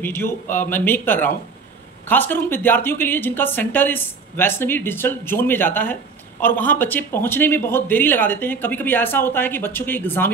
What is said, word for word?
Video आ, मैं make कर रहा हूँ खासकर उन विद्यार्थियों के लिए जिनका सेंटर इस वैष्णवी डिजिटल जोन में जाता है और वहाँ बच्चे पहुँचने में बहुत देरी लगा देते हैं। कभी कभी ऐसा होता है कि बच्चों के एग्जाम